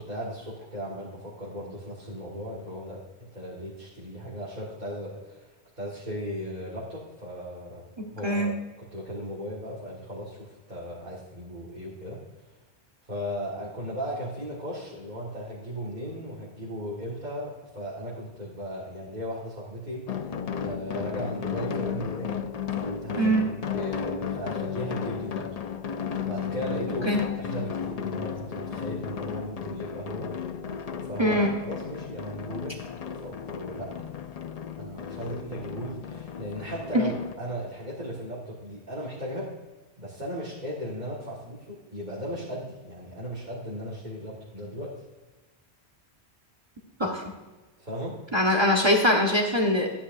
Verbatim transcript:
كنت قاعد الصبح كده عمال بفكر برضه في نفس الموضوع، اللي هو انت ليه بتشتري حاجه، عشان كنت عايز كنت عايز اشتري لابتوب. ف هو اوكي. كنت بكلم بابايا بقى، فقال لي خلاص شوف انت عايز تجيبه ايه وكده. فكنا بقى كان في نقاش اللي هو انت هتجيبه منين وهتجيبه امتى. فانا كنت بقى يعني ليا واحده صاحبتي آه، راجعه من دبي في الامارات، فقلت امم هتجيب آه، هخليها تجيب لي لابتوب. بعد كده لقيته اوكي. اختلف، انا كنت متخيل ان هو ممكن يبقى هو، فهو قال لي امم خلاص ماشي انا هجيبهولك. فقلت له لا، انا هخليك انت تجيبهولي، لان حتى لو انا الحاجات اللي في اللابتوب دي انا محتاجها بس انا مش قادر ان انا ادفع فلوسه، يبقى ده مش قدي. يعني انا مش قد ان انا اشتري اللابتوب ده دلوقتي. تحفه. فاهم؟ انا انا شايفه انا شايفه ان